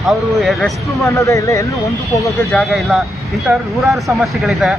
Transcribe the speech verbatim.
ಅವರು rest room ಅನ್ನೋದೇ ಇಲ್ಲ, ಎಲ್ಲೂ ಒಂದಕ್ಕೆ ಹೋಗೋಕ್ಕೆ ಜಾಗ ಇಲ್ಲ. ಇಂಥ ನೂರಾರು ಸಮಸ್ಯೆಗಳಿದೆ.